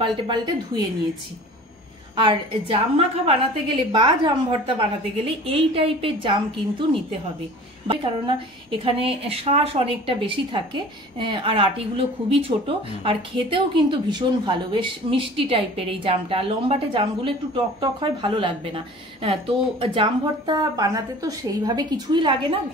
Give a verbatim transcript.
পাল্টে পাল্টে ধুয়ে নিয়েছি। আর জাম মাখা বানাতে গেলে বা জাম ভর্তা বানাতে গেলে এই টাইপের জাম কিন্তু নিতে হবে, কারণ এখানে শাঁস অনেকটা বেশি থাকে আর আটিগুলো খুবই ছোট আর খেতেও কিন্তু ভীষণ ভালো, বেশ মিষ্টি টাইপের এই জামটা। লম্বাটে জামগুলো একটু টক টক হয়, ভালো লাগবে না। তো জাম ভর্তা বানাতে তো সেইভাবে কিছুই লাগে না,